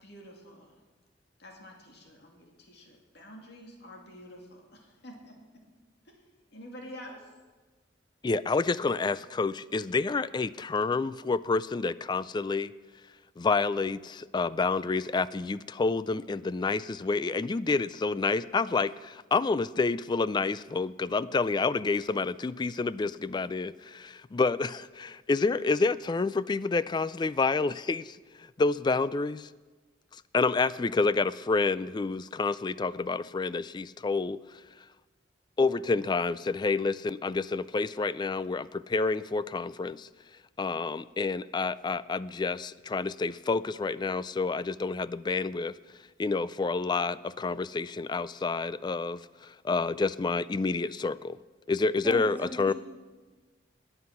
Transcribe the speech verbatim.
beautiful. That's my t-shirt. I'll get a t-shirt. Boundaries are beautiful. Anybody else? Yeah, I was just going to ask, Coach, is there a term for a person that constantly violates uh, boundaries after you've told them in the nicest way? And you did it so nice. I was like, I'm on a stage full of nice folk, because I'm telling you, I would have gave somebody a two-piece and a biscuit by then. But is there is there a term for people that constantly violate those boundaries? And I'm asking because I got a friend who's constantly talking about a friend that she's told over ten times, said, hey, listen, I'm just in a place right now where I'm preparing for a conference. Um, and I, I, I'm just trying to stay focused right now, so I just don't have the bandwidth, you know, for a lot of conversation outside of uh, just my immediate circle. Is there is there a term?